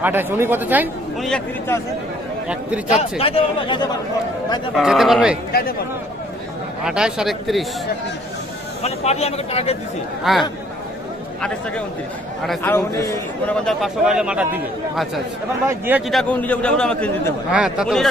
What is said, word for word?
আঠাশ। উনি কত চাই? উনি একত্রিশ চাচ্ছে। একত্রিশ চাচ্ছে, যেতে পারবে? আঠাশ আর একত্রিশ মানে পার্টি আমাকে টার্গেট দিছে। হ্যাঁ আঠাশ থেকে উনত্রিশ। আঠাশ থেকে উনত্রিশ মনে করেন পাঁচশো বাইলে মাটা দিবে। আচ্ছা আচ্ছা। এখন ভাই যে যেটা কোন নিজে ওটা আমাকে কিনে দিতে হবে। হ্যাঁ তা তো